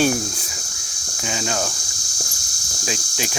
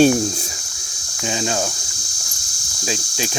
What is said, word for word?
And uh, they they.